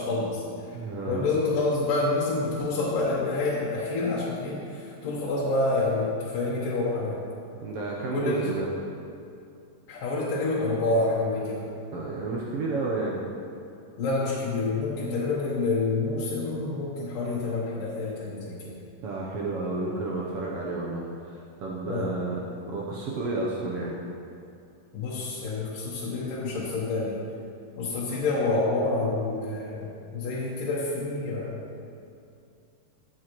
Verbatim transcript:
خالص. آه. ولازم تخلص بقى الموسم وتوصل بقى للنهاية الأخيرة عشان إيه، تقول خلاص بقى يعني كفاية كده وأروح أنام. ده كام كل جزء ال... ده؟ حوالي تقريبا أربعة حاجة زي كده. آه يعني مش كبير أوي يعني. لا لا مش كبير، ممكن تقريبا ال- الموسم ممكن حوالي ثمان حلقات حاجة زي كده. لا حلو أوي، ممكن أبقى أتفرج عليه والله. طب اه آه هو قصته إيه أصلا يعني؟ بص يعني قصة صديق ده مش هتصدقني. بص يا سيدي، هو عبارة عن آه، زي كده في